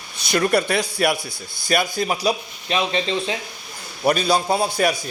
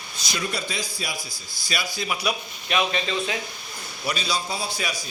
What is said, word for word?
शुरू करते हैं सी आर सी से। सी आर सी मतलब क्या वो कहते हैं उसे, what is long form of C R C?